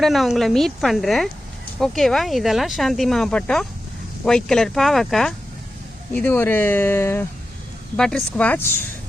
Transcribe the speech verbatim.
நான் உங்களை மீட் பண்ணுறேன், ஓகேவா? இதெல்லாம் சாந்தி மாவட்டம் ஒயிட் கலர் பாவக்காய். இது ஒரு பட்டர் ஸ்குவாச்.